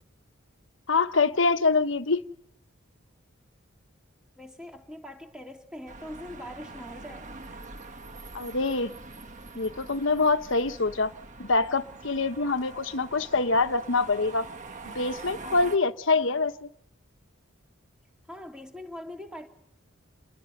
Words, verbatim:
हाँ करते हैं, चलो ये भी। वैसे अपनी पार्टी टेरेस पे है तो उस दिन बारिश ना हो जाए। अरे ये तो तुमने बहुत सही सोचा। बैकअप के लिए भी हमें कुछ ना कुछ तैयार रखना पड़ेगा। बेसमेंट हॉल भी अच्छा ही है वैसे। हाँ, बेसमेंट हॉल में भी पार्टी